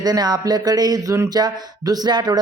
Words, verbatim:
आपल्याकडे जूनच्या दुसऱ्या आठवड्यात